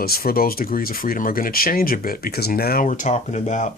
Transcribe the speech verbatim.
for those degrees of freedom are going to change a bit, because now we're talking about